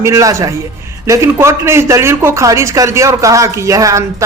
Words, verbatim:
मिलना चाहिए। लेकिन कोर्ट ने इस दलील को खारिज कर दिया और कहा कि यह अंतर